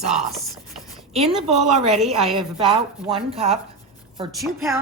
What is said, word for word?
sauce. In the bowl already, I have about one cup for two pounds.